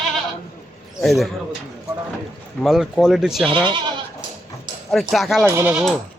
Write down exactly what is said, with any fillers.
এই দেখেন মালের কোয়ালিটি চেহারা। আরে টাকা লাগবে না গো।